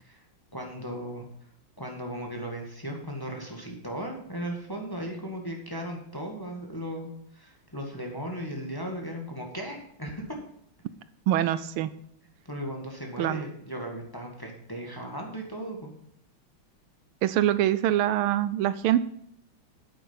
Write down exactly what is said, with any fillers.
Cuando, cuando como que lo venció, cuando resucitó en el fondo, ahí como que quedaron todos los, los demonios y el diablo, quedaron como ¿qué? Bueno, sí, Porque cuando se claro. muere, yo creo que estaban festejando y todo, po. Eso es lo que dice la, la gente.